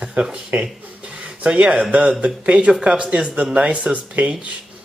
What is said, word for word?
Okay, so yeah, the, the Page of Cups is the nicest page.